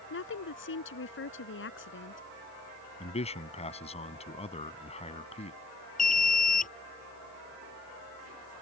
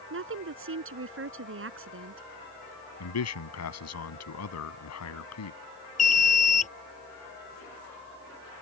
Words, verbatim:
Nothing that seemed to refer to the accident. Ambition passes on to other and higher peaks.